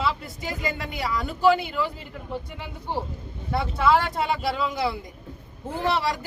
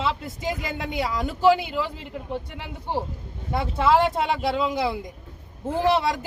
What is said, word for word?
ఆ ప్రెస్టేజ్ లేదని అనుకొని ఈరోజు మీరు ఇక్కడికి వచ్చినందుకు నాకు చాలా చాలా గర్వంగా ఉంది. భూమా వర్గ